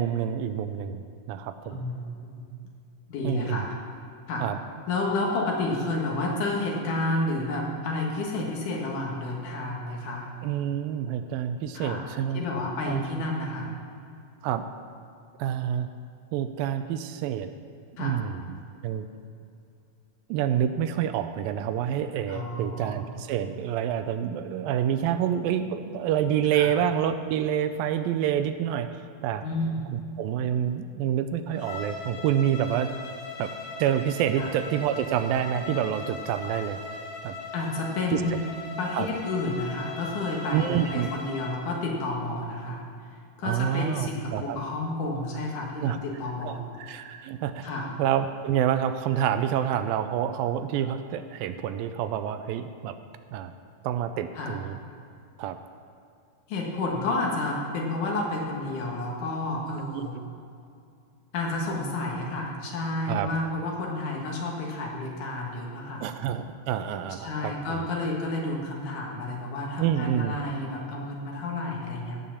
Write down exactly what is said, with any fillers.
มุมหนึ่งอีกมุมหนึ่งนะครับผมดีค่ะค่ะแล้วแล้วปกติเคยแบบว่าเจอเหตุการณ์หรือแบบอะไรพิเศษพิเศษระหว่างเดินทางไหมคะอืมเหตุการณ์พิเศษใช่ไหมที่แบบว่าไปที่นั่นนะคะครับอ่าเหตุการณ์พิเศษอืมยังยังนึกไม่ค่อยออกเหมือนกันนะครับว่าให้เอ่ออ๋อเหตุการณ์พิเศษอะไรอาจจะเอ่ออาจจะมีแค่พวกเฮ้ยอะไรดีเลย์บ้างรถดีเลย์ไฟลต์ดีเลย์นิดหน่อยแต่อืของมผมอะยังยังนึกไม่ค่อยออกเลยของคุณมีแบบว่าแบบเจอพิเศษที่จค่ะที่พอจะจำได้ไหมที่แบบเราจดจำได้เลยแบบอาจจะเป็นพิเศษประเทครับศอื่นน่ะค่ะก็เคยไปอืเหมือนไปคนมเดียวแล้วก็ติด ตม. นะคะก็อ๋อจะเป็นสิงคโปร์กับเหรอครับฮ่องกงใช่ค่ะที่เราติด ตม. ค่ะ แล้วเป็นไงบ้างครับคำถามที่เขาถามเราเขาเขาที่เขาตเหตุผลที่เขาแบบว่าเฮ้ยแบบอ่าต้องมาติดตรงนี้ค่ะครับเหตุผลก็อาจจะเป็นเพราะว่าเราไปคนเดียวแล้วก็เอ่ออาจจะสงสัยอะค่ะใช่ว่าครับเพราะว่าคนไทยก็ชอบไปขายบริการเยอะอะค่ะอาๆใช่ๆครับผมก็ก็เลยก็เลยโดนคำถามอะไรแบบว่าอืทำงานอะไรมๆแบบเอาเงินมาเท่าไรอะไรเงี้ย